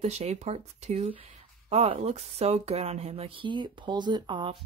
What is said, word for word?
the shave parts too. Oh, it looks so good on him. Like, he pulls it off